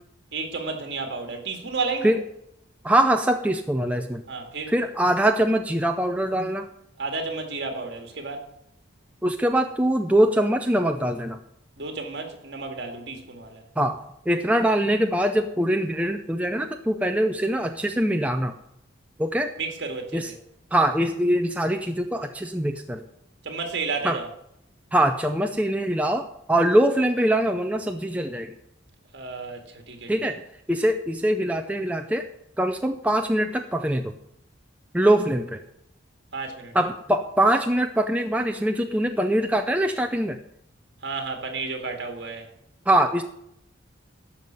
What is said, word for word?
एक चम्मच धनिया पाउडर, टीस्पून वाला ही? फिर हाँ हाँ सब टीस्पून वाला इसमें। हाँ, फिर? फिर आधा चम्मच जीरा पाउडर डालना। आधा चम्मच जीरा पाउडर। उसके बाद उसके बाद तू दो चम्मच नमक डाल देना। दो चम्मच नमक डाल दो, टीस्पून वाला। हाँ, इतना डालने के बाद जब पूरे इंग्रेडिएंट हो जाएगा ना तो तू पहले उसे ना अच्छे से मिलाना। ओके, मिक्स करो अच्छे से। हाँ, इस इन सारी चीजों को अच्छे से मिक्स कर, चम्मच से हिलाते हाँ, जाओ। हाँ, चम्मच से इन्हें हिलाओ और लो फ्लेम पे हिलाना वरना सब्जी जल जाएगी। अच्छा ठीक है ठीक है। इसे इसे हिलाते हिलाते कम से कम पाँच मिनट तक पकने दो लो फ्लेम पे। पाँच मिनट। अब पाँच मिनट पकने के बाद इसमें जो तूने पनीर काटा है ना स्टार्टिंग में, हाँ हाँ पनीर जो काटा हुआ है, हाँ इस